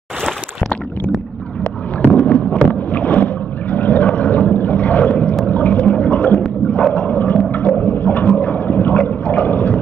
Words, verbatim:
(no speech)